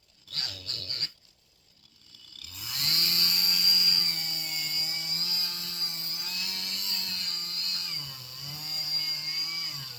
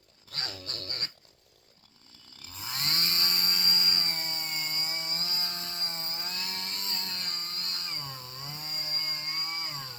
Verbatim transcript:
(no speech)